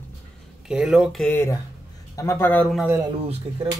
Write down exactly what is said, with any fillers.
Que lo que era. Dame apagar una de la luz, que creo que